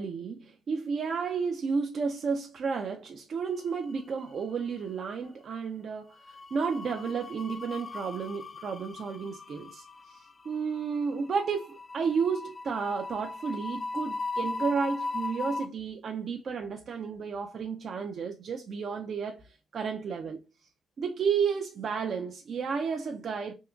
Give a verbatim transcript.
If A I is used as a crutch, students might become overly reliant and uh, not develop independent problem problem solving skills. Hmm, but if I used th- thoughtfully, it could encourage curiosity and deeper understanding by offering challenges just beyond their current level. The key is balance. A I as a guide